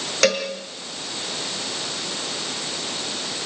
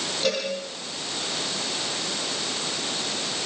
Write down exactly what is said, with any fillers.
(no speech)